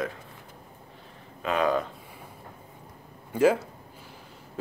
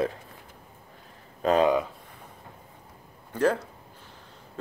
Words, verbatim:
Uh, yeah.